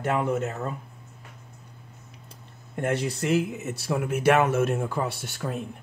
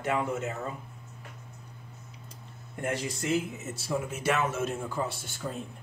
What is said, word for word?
download arrow. And as you see, it's going to be downloading across the screen.